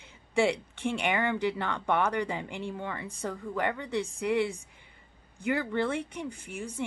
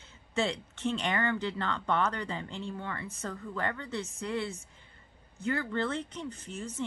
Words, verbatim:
that King Aram did not bother them anymore. And so whoever this is, you're really confusing